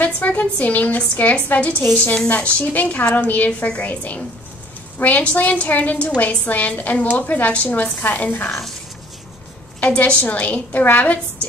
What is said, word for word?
Rabbits were consuming the scarce vegetation that sheep and cattle needed for grazing. Ranch land turned into wasteland, and wool production was cut in half. Additionally, the rabbits